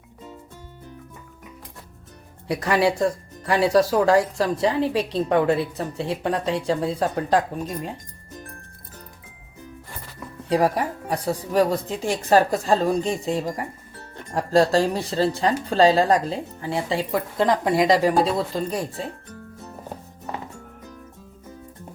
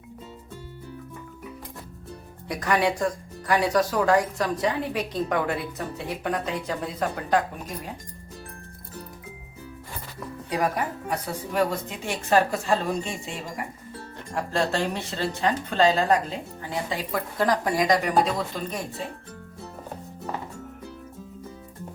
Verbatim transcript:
हे खाण्याचं खाण्याचा सोडा एक चमचा आणि बेकिंग पावडर एक चमचा हे पण आता ह्याच्यामध्येच आपण टाकून घेऊया. हे बघा असं व्यवस्थित एकसारखंच हलवून घ्यायचं. हे बघा आपलं आता हे मिश्रण छान फुलायला लागले आणि आता हे पटकन आपण ह्या डब्यामध्ये ओतून घ्यायचंय.